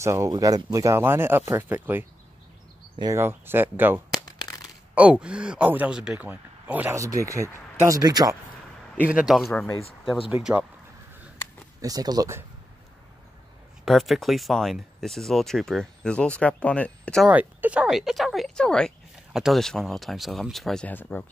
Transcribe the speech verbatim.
So we gotta we gotta line it up perfectly. There you go. Set. Go. Oh, oh, that was a big one. Oh, that was a big hit. That was a big drop. Even the dogs were amazed. That was a big drop. Let's take a look. Perfectly fine. This is a little trooper. There's a little scrap on it. It's alright. It's alright. It's alright. It's alright. I throw this phone all the time, so I'm surprised it hasn't broke.